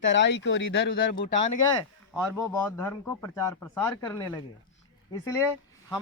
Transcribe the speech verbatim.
तराई की ओर इधर उधर बुटान गए और वो बौद्ध धर्म को प्रचार प्रसार करने लगे। इसलिए